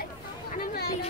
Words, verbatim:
Ano meron?